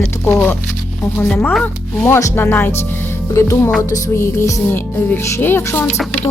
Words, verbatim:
Такого нема. Можна навіть придумувати свої різні вірші, якщо вам це подобається.